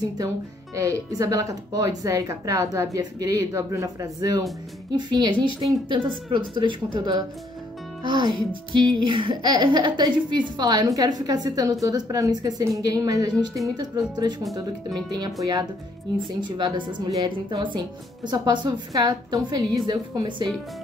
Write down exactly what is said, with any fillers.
Então, é, Isabela Catupodes, a Erika Prado, a Bia Figueiredo, a Bruna Frazão, enfim, a gente tem tantas produtoras de conteúdo, ai, que é, é até difícil falar, eu não quero ficar citando todas para não esquecer ninguém, mas a gente tem muitas produtoras de conteúdo que também têm apoiado e incentivado essas mulheres, então assim, eu só posso ficar tão feliz, eu que comecei